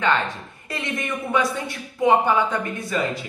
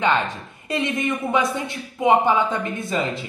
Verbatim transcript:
Ele veio com bastante pó palatabilizante.